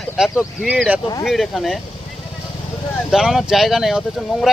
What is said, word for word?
এত ভিড় এত ভিড় এখানে দাঁড়ানোর জায়গা নেই, অথচ নোংরা